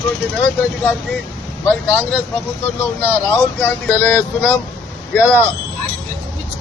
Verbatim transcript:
రేవంత్ రెడ్డి గారికి మరి కాంగ్రెస్ ప్రభుత్వంలో ఉన్న రాహుల్ గాంధీ తెలియజేస్తున్నాం. ఇలా